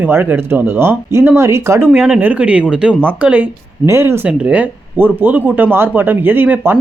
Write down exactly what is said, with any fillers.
வழக்கு எடுத்துகிட்டு வந்ததும் இந்த மாதிரி கடுமையான நெருக்கடியை கொடுத்து மக்களை நேரில் சென்று ஒரு பொதுக்கூட்டம் ஆர்ப்பாட்டம் எதையுமே பண்ண